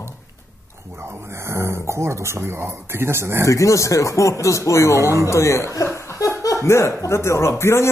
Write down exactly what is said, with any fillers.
コーラ合うね。コーラと醤油は敵なしだね。敵なしだよ、コーラと醤油は本当に。ね、だってほらピラニア